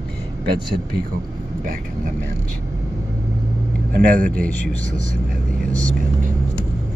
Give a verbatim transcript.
Bedside Pico back in lament. Another day's useless, another year's spent.